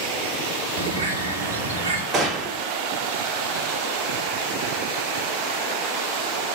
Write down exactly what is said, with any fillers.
(no speech)